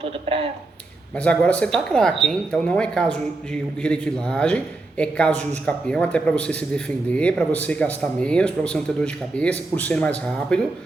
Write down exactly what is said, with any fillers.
tudo para ela. Mas agora você tá craque, hein? Então não é caso de direito de laje, é caso de uso capião, até para você se defender, para você gastar menos, para você não ter dor de cabeça, por ser mais rápido.